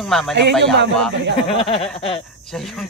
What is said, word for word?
Mama ng bayawa. Siya yung